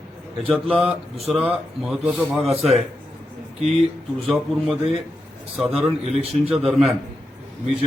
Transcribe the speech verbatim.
याच्यातला दुसरा महत्वाचा भाग असा आहे की तुळजापूरमध्ये साधारण इलेक्शनच्या दरम्यान मी जे